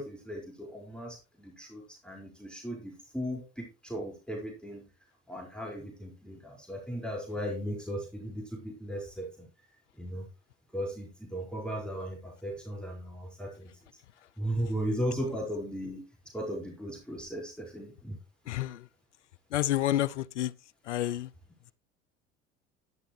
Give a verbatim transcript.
reflect, it will unmask the truth, and it will show the full picture of everything on how everything played out. So I think that's why it makes us feel a little bit less certain, you know, because it, it uncovers our imperfections and our uncertainties. But it's also part of the it's part of the growth process, definitely. That's a wonderful take. I